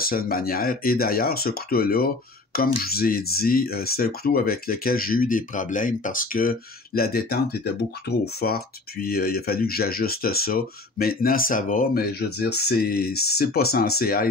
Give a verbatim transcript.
seule manière. Et d'ailleurs, ce couteau-là, comme je vous ai dit, euh, c'est un couteau avec lequel j'ai eu des problèmes parce que la détente était beaucoup trop forte, puis euh, il a fallu que j'ajuste ça. Maintenant, ça va, mais je veux dire, c'est, c'est pas censé être